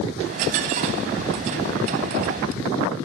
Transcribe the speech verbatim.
(no speech)